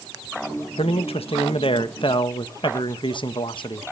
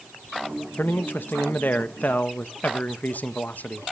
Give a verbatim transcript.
Turning and twisting in midair, it fell with ever-increasing velocity.